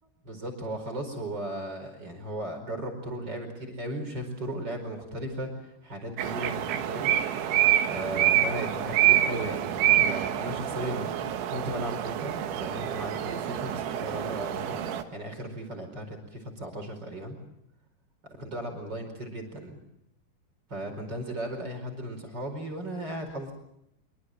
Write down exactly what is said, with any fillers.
بالظبط. هو خلاص هو يعني هو جرب طرق لعب كتير قوي وشاف طرق لعب مختلفة، حاجات جديدة بالنسبة له. آه، بدأت تحسسه يعني هو أنا شخصيا كنت بلعب فيفا زمان وعجبني الفيفا، بس اللي هو يعني آخر فيفا لعبتها كانت فيفا تسعتاشر تقريبا. آه، كنت بلعب أونلاين كتير جدا، فكنت أنزل أقابل أي حد من صحابي وأنا قاعد حاطط